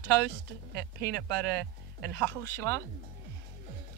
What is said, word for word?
toast, peanut butter and hagelslag.